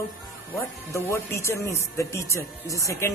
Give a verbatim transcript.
What the word teacher means? The teacher is a second